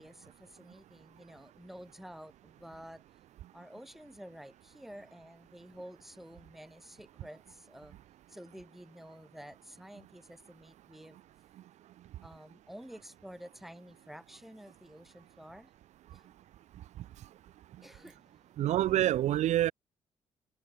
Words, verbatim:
is fascinating, you know, no doubt, but our oceans are right here and they hold so many secrets. Uh, so, did you know that scientists estimate we've um, only explored a tiny fraction of the ocean floor? No way, only a